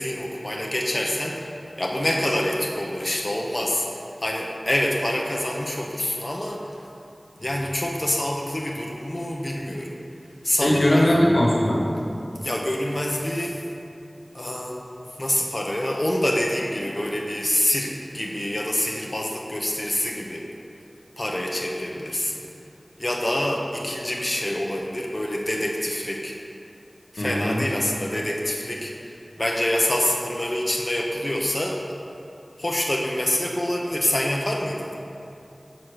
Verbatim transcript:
Değil okumayla geçersen ya bu ne kadar etik olur işte olmaz. Hani evet para kazanmış olursun ama yani çok da sağlıklı bir durum mu bilmiyorum. Peki Sanırım görünmezlik konusunda? ya görünmezliği aa, nasıl paraya? Onu da dediğim gibi böyle bir sirk gibi ya da sihirbazlık gösterisi gibi paraya çevirebilirsin. Ya da ikinci bir şey olabilir böyle dedektiflik. Hı hı. Fena değil aslında dedektiflik. Bence yasal sınırları içinde yapılıyorsa hoş da bir meslek olabilir. Sen yapar mıydın?